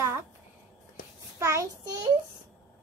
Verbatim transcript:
up spices